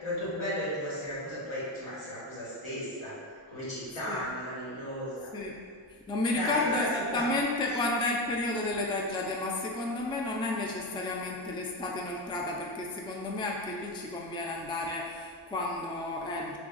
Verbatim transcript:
È proprio bello che tu fai questa cosa e poi insomma essere la cosa stessa, come città, Sì, meravigliosa. sì. Non mi ricordo Bello, sì. esattamente quando è il periodo delle tragedie, ma secondo me non è necessariamente l'estate inoltrata, perché secondo me anche lì ci conviene andare quando è il